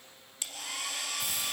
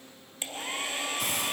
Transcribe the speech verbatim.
(no speech)